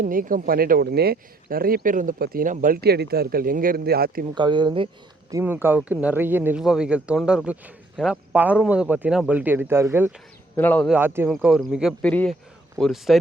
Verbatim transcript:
நீக்கம் பண்ணிட்ட உடனே நிறைய பேர் வந்து பார்த்திங்கன்னா பல்ட்டி அடித்தார்கள். எங்கேருந்து அதிமுகவிலிருந்து திமுகவுக்கு நிறைய நிர்வாகிகள் தொண்டர்கள் ஏன்னா பலரும் வந்து பார்த்திங்கன்னா பல்ட்டி அடித்தார்கள். இதனால் வந்து அதிமுக ஒரு மிகப்பெரிய ஒரு சரி